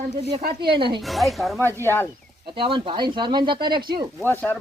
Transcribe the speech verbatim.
દેખાતી નહીં ભાઈ ઘરમાં જી હાલ અત્યારે ભાઈ શરમાઈ જતા રેખશું